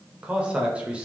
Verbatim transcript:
Cossacks